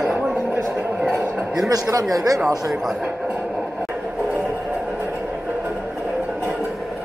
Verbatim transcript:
Ama yirmi beş gram. yirmi beş gram geldi değil mi aşağı yukarı?